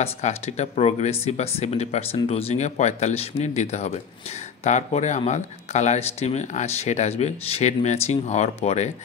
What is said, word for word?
First কাস্টিকটা progressive বা seventy percent ডোজিংয়ে পঁয়তাল্লিশ minute দিতে হবে। তারপরে আমার কালার স্টিমে আর শেড আসবে। শেড ম্যাচিং হওয়ার পরে